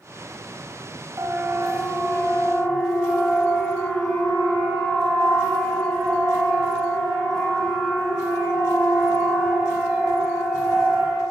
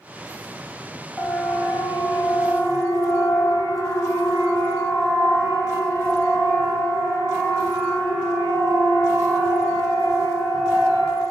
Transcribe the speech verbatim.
(no speech)